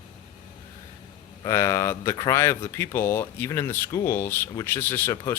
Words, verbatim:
Uh, the cry of the people, even in the schools, which this is supposed